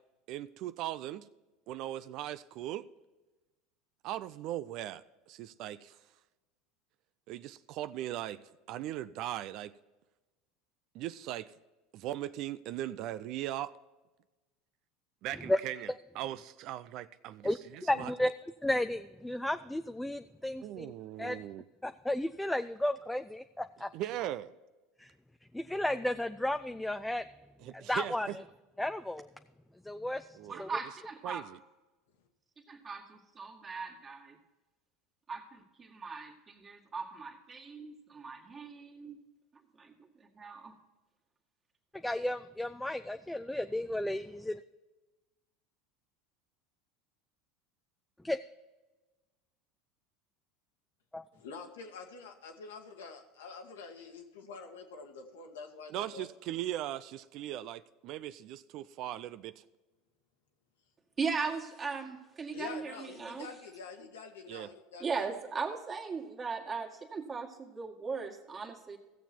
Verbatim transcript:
in two thousand, when I was in high school, out of nowhere, she's like, it just caught me like, I nearly died, like, just like vomiting and then diarrhea back in Kenya. I was, I was like, I'm It's just, just like you're what? hallucinating. You have these weird things in your head. Ooh. You feel like you go crazy. Yeah. You feel like there's a drum in your head. That Yeah. one is terrible. It's the worst. It's What the about worst. It's chickenpox? crazy. Chickenpox was so bad, guys. I couldn't keep my fingers off my face or my hands. I was like, what the hell? I got your your mic. I can't do it. They go like, is it? Okay. No, I think I think I think Africa Africa is too far away from the phone. That's why No, she's clear. She's clear. Like maybe she's just too far a little bit. Yeah, I was. Um, can you guys hear me now? Yeah. Yes, I was saying that uh, chickenpox was the worst, honestly.